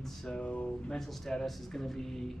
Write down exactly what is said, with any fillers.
So mental status is going to be